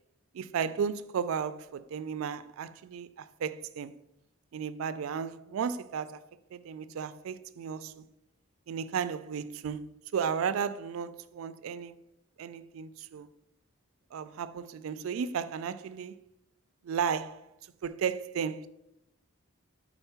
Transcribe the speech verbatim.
If I don't cover up for them, it might actually affect them in a bad way. And once it has affected them, it will affect me also in a kind of way too. So I rather do not want any anything to um, happen to them. So if I can actually lie to protect them,